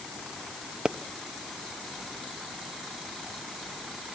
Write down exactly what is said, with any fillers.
(no speech)